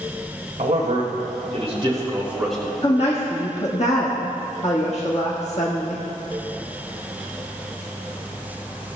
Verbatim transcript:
However, it is difficult for us to... How nicely you put that, Alyosha laughed suddenly.